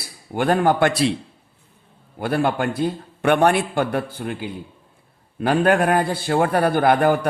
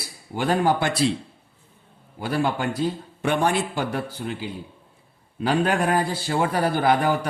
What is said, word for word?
वजन मापाची वजन मापांची प्रमाणित पद्धत सुरू केली. नंद घराण्याचा शेवटचा जो राजा होता